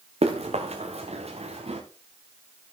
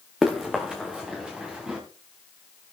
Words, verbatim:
(no speech)